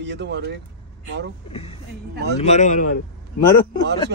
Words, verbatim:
ये तो मारो एक मारो मारो मारो मारो मारो मारो